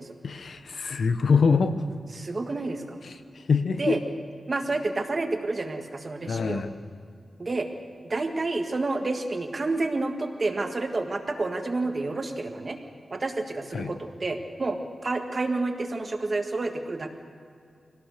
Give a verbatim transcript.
すごすごくないですか？で、まあそうやって出されてくるじゃないですか、そのレシピを。はい。で、大体そのレシピに完全にのっとって、まあそれと全く同じものでよろしければね、私たちがするはい。ことって、もうか買い物行ってその食材を揃えてくるだ